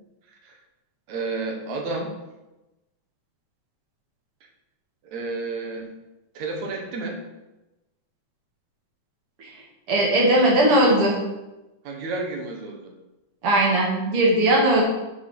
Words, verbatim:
Ee, adam ee, telefon etti mi? E, edemeden öldü. Ha, girer girmez öldü. Aynen. Girdiği an öldü.